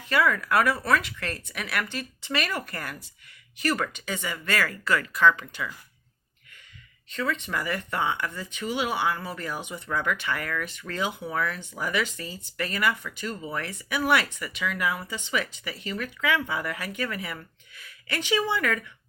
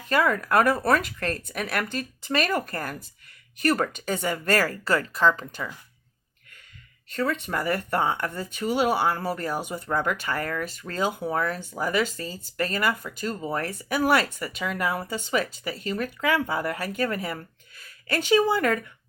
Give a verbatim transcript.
backyard out of orange crates and empty tomato cans. Hubert is a very good carpenter. Hubert's mother thought of the two little automobiles with rubber tires, real horns, leather seats big enough for two boys, and lights that turned on with a switch that Hubert's grandfather had given him, and she wondered